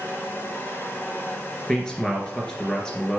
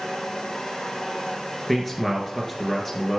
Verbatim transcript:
Faint smile touched the rat's below.